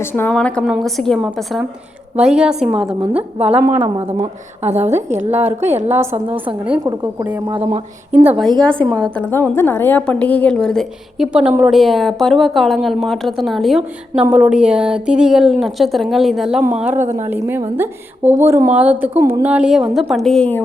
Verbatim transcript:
கிருஷ்ணா வணக்கம். நான் உங்கள் சுகியம்மா பேசுகிறேன். வைகாசி மாதம் வந்து வளமான மாதமாக, அதாவது எல்லாருக்கும் எல்லா சந்தோஷங்களையும் கொடுக்கக்கூடிய மாதமாக இந்த வைகாசி மாதத்தில் தான் வந்து நிறையா பண்டிகைகள் வருது. இப்போ நம்மளுடைய பருவ காலங்கள் மாற்றத்தினாலையும் நம்மளுடைய திதிகள் நட்சத்திரங்கள் இதெல்லாம் மாறுறதுனாலையுமே வந்து ஒவ்வொரு மாதத்துக்கும் முன்னாலேயே வந்து பண்டிகை